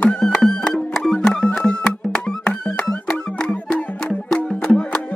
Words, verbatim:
(no speech)